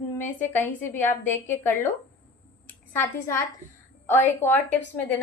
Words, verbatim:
में से कहीं से भी आप देख के कर लो। साथ ही साथ और एक और टिप्स मैं देना